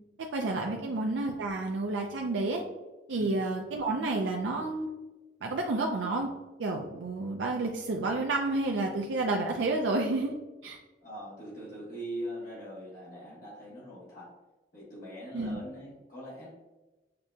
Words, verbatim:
Thế quay trở lại với cái món, a, cà nấu lá chanh đấy ấy, thì, ờ, cái món này là nó bạn có biết nguồn gốc của nó không? Kiểu, bao lịch sử bao nhiêu năm hay là từ khi ra đời bạn đã thấy được rồi? Ờ, từ từ từ khi, ơ, ra đời là đã đã thấy nó rồi thật, vì từ bé đến lớn ấy, có lẽ